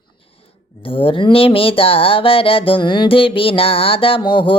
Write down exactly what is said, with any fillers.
ದುರ್ನಿಮಿತಾವರ ದುಂದುಬಿನಾದ ಮುಹು